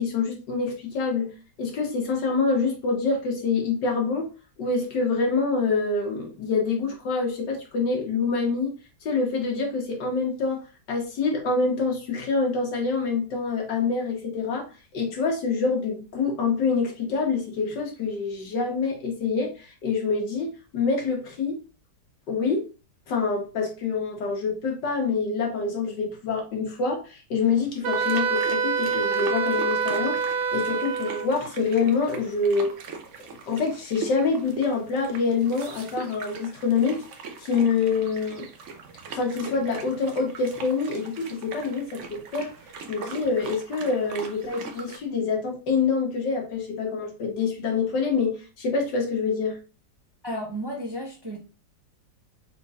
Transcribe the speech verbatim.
qui sont juste inexplicables. Est-ce que c'est sincèrement juste pour dire que c'est hyper bon ou est-ce que vraiment euh, il y a des goûts, je crois, je sais pas si tu connais l'umami, tu sais, le fait de dire que c'est en même temps acide, en même temps sucré, en même temps salé, en même temps euh, amer, et cetera. Et tu vois, ce genre de goût un peu inexplicable, c'est quelque chose que j'ai jamais essayé et je me dis, mettre le prix, oui. Enfin, parce que on, enfin, je peux pas, mais là par exemple, je vais pouvoir une fois et je me dis qu'il faut absolument que je écoute et que je le vois comme une expérience et surtout pour voir si réellement je. En fait, j'ai jamais goûté un plat réellement à part un gastronomique qui me. Enfin, qui soit de la autant haute gastronomie et du coup, je sais pas, mais ça me fait peur. Je me dis, euh, est-ce que euh, je vais pas être déçue des attentes énormes que j'ai? Après, je sais pas comment je peux être déçue d'un étoilé, mais je sais pas si tu vois ce que je veux dire. Alors, moi, déjà, je te